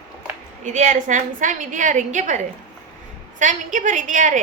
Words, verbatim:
இது யாரு சாமி? சாமி இது யாரு? இங்கே பாரு சாமி, இங்கே பாரு, இது யாரு?